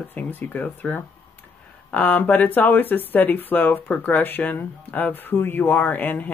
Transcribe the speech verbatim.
the things you go through. Um, but it's always a steady flow of progression of who you are in Him.